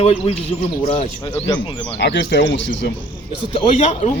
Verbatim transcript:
What is you going to watch? I guess they almost is them. Oh, yeah,